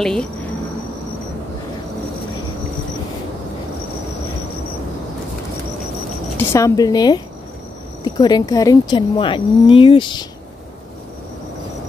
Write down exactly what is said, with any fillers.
sekali. Di sambelnya digoreng garing jan manis.